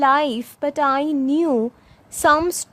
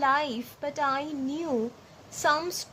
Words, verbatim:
life, but I knew some